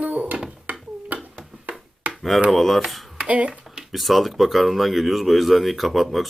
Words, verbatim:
Merhabalar. Evet. Bir Sağlık Bakanlığı'ndan geliyoruz. Bu eczaneyi kapatmak